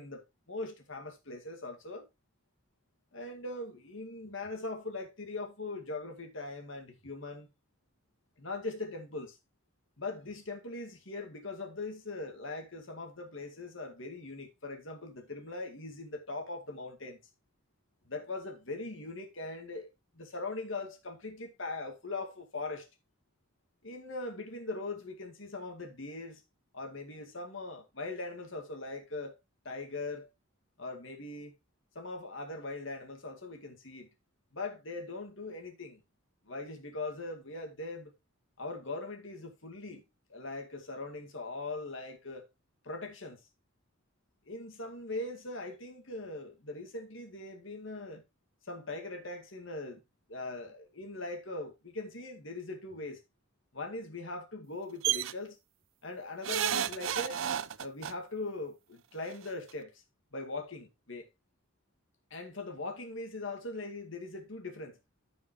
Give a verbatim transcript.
in the most famous places also. And uh, in manners of like theory of uh, geography, time, and human, not just the temples, but this temple is here because of this. Uh, like uh, some of the places are very unique. For example, the Tirumala is in the top of the mountains. That was a very unique, and the surrounding is completely pa- full of forest. In uh, between the roads we can see some of the deers, or maybe some uh, wild animals also, like uh, tiger, or maybe some of other wild animals also we can see it. But they don't do anything. Why? Just because uh, we are they our government is fully like surroundings all like uh, protections. In some ways uh, I think uh, the recently there have been uh, some tiger attacks in uh, uh, in like uh, we can see there is a two ways. One is we have to go with the vehicles, and another one is like uh, uh, we have to climb the steps by walking way. And for the walking ways is also like there is a two difference.